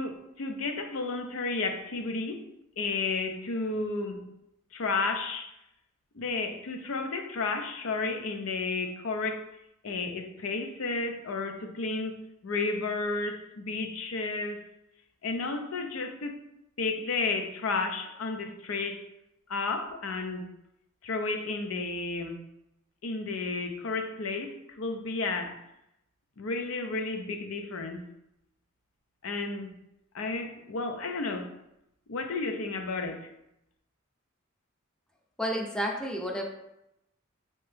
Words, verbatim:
to get a voluntary activity, uh, to trash the to throw the trash, sorry, in the correct uh, spaces, or to clean rivers, beaches, and also just to pick the trash on the street up and throw it in the in the correct place could be a really really big difference. And I well, I don't know. What do you think about it? Well, exactly what I